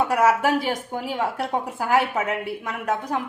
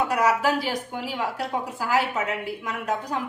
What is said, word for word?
ఒకరు అర్థం చేసుకొని ఒకరికొకరు సహాయపడండి. మనం డబ్బు సంపా